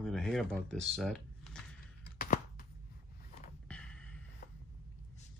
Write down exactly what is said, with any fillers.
I'm gonna hate about this set.